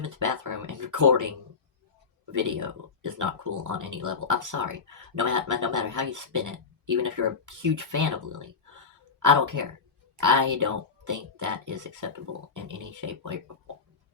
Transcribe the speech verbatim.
in the bathroom and recording video is not cool on any level. I'm sorry. No matter, no matter how you spin it, even if you're a huge fan of Lily, I don't care. I don't think that is acceptable in any shape, way, or form.